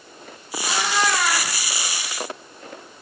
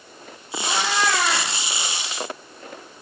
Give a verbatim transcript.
(no speech)